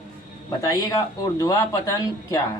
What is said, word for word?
बताइएगा ऊर्ध्वापतन क्या है।